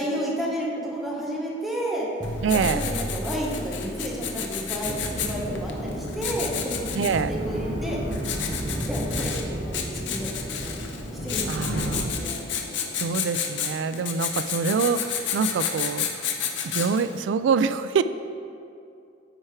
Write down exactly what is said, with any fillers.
胃を痛めることが始めて、ええ、ワインとかにつれちゃったりとか、ワインもあったりして、ええ、で、やってしてる。そうですね。でもなんかそれをなんかこう病院総合病院